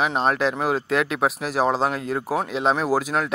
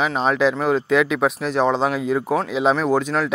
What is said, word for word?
நாலு டயருமே ஒரு thirty percentage அவ்வளோதாங்க இருக்கும். எல்லாமே ஒரிஜினல்